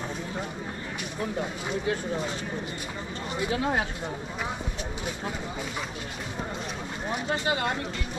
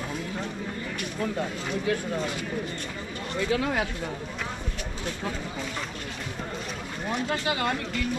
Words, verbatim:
কোনটা ওই দেড়শো টাকা ওইটা নাও একশো টাকা পঞ্চাশ টাকা আমি কিনবো